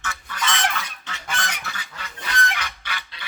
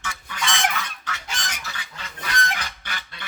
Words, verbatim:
(no speech)